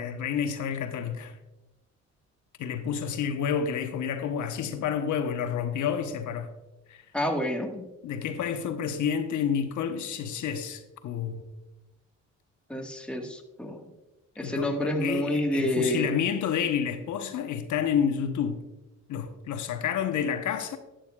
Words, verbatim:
reina Isabel Católica, que le puso así el huevo, que le dijo, mira cómo así se para un huevo, y lo rompió y se paró. Ah, bueno. ¿De qué país fue presidente Nicol Ceausescu? Ceausescu. Ese nombre es muy el, de... El fusilamiento de él y la esposa están en YouTube. Los, los sacaron de la casa